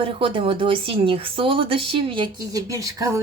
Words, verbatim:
Переходимо до осінніх солодощів, які є більш калорійними.